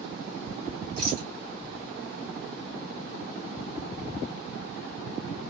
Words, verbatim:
(no speech)